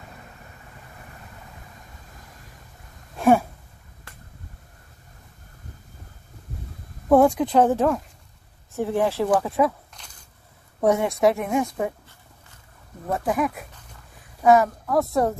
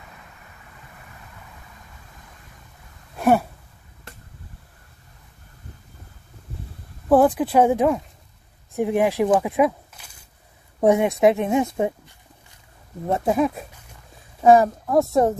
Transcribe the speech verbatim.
Huh. Well, let's go try the door. See if we can actually walk a trail. Wasn't expecting this, but what the heck. Um, also...